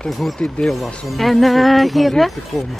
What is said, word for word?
een goed idee was om uh, hier, te komen.